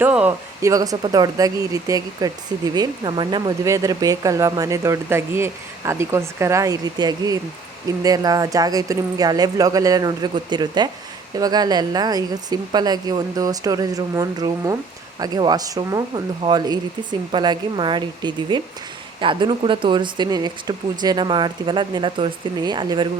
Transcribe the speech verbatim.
ಇವಾಗ ಸ್ವಲ್ಪ ದೊಡ್ಡದಾಗಿ ಈ ರೀತಿಯಾಗಿ ಕಟ್ಟಿಸಿದ್ದೀವಿ. ನಮ್ಮಣ್ಣ ಮದುವೆ ಆದರೆ ಬೇಕಲ್ವ ಮನೆ ದೊಡ್ಡದಾಗಿ, ಅದಕ್ಕೋಸ್ಕರ ಈ ರೀತಿಯಾಗಿ ಹಿಂದೆ ಎಲ್ಲ ಜಾಗ ಇತ್ತು. ನಿಮಗೆ ಹಳೆ ವ್ಲಾಗಲ್ಲೆಲ್ಲ ನೋಡಿದ್ರೆ ಗೊತ್ತಿರುತ್ತೆ. ಇವಾಗ ಅಲ್ಲೆಲ್ಲ ಈಗ ಸಿಂಪಲ್ಲಾಗಿ ಒಂದು ಸ್ಟೋರೇಜ್ ರೂಮು, ಒಂದು ರೂಮು, ಹಾಗೆ ವಾಶ್ರೂಮು, ಒಂದು ಹಾಲ್ ಈ ರೀತಿ ಸಿಂಪಲ್ಲಾಗಿ ಮಾಡಿಟ್ಟಿದ್ದೀವಿ. ಅದನ್ನು ಕೂಡ ತೋರಿಸ್ತೀನಿ. ನೆಕ್ಸ್ಟ್ ಪೂಜೆ ಎಲ್ಲ ಮಾಡ್ತೀವಲ್ಲ ಅದನ್ನೆಲ್ಲ ತೋರಿಸ್ತೀನಿ. ಅಲ್ಲಿವರೆಗೂ